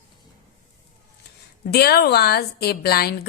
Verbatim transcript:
There was a blind